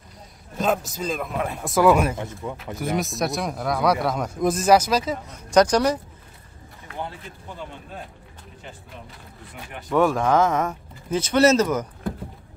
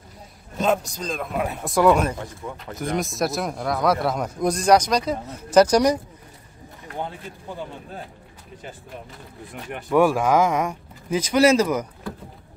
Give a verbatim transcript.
Bismillahirrohmanirrohim. Assalomu alaykum. So'zimiz charchama. Rahmat, rahmat. O'zingiz yaxshimi aka? Charchamay? Vaqtga ketib qolaman-da. Kechasi turamiz. O'zingiz yaxshi. Bo'ldi, ha, ha. Necha pul endi bu?